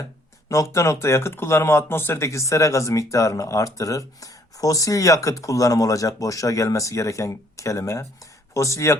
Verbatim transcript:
nokta nokta yakıt kullanımı atmosferdeki sera gazı miktarını arttırır. Fosil yakıt kullanımı olacak boşluğa gelmesi gereken kelime. Fosil yakıt